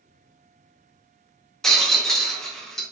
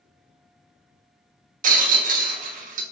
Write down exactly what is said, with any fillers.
(no speech)